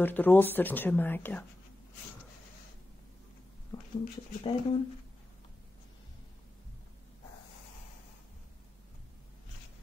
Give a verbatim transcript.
Roster tömege. Nincs bedun.